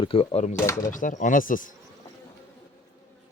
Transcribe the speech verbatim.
arımız arkadaşlar. Anasız.